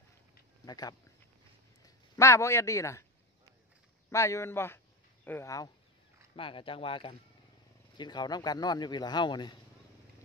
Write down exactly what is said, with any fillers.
นะครับมาบ่เอ็ดดีนะมาอยู่เป็นบ่เออเอามากับจังวากันกินข้าวน้ำกันนอนอยู่ปีละเฮ้าวันนี้